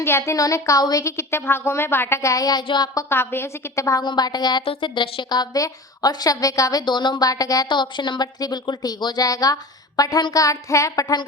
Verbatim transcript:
दिया था इन्होंने काव्य के कितने भागों में बांटा गया है, या जो आपका काव्य है उसे कितने भागों में बांटा गया है, तो उसे दृश्य काव्य और श्रव्य काव्य दोनों में बांटा गया है। तो ऑप्शन नंबर थ्री बिल्कुल ठीक हो जाएगा। पठन का अर्थ है, पठन